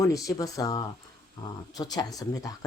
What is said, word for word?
돈이 씹어서 어, 좋지 않습니다.